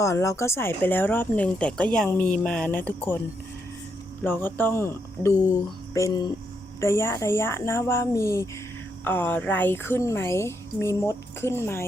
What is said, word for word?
ก่อนเราก็ใส่ไปแล้วรอบนึงแต่ก็ยังมีมานะทุกคนเราก็ต้องดูเป็นระยะระยะนะว่ามีเอ่อไรขึ้นไหมมีมดขึ้นไหม